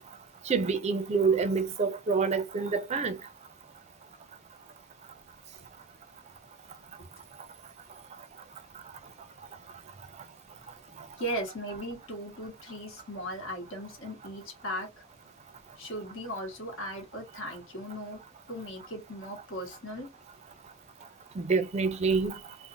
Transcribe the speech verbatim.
Should we include a mix of products in the pack? Yes, maybe two to three small items in each pack. Should we also add a thank you note to make it more personal? Definitely.